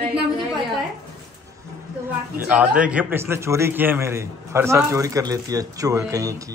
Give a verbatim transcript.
इतना मुझे पता है। तो बाकी आधे गिफ्ट इसने चोरी किए हैं मेरे, हर साल चोरी कर लेती है चोर कहीं की।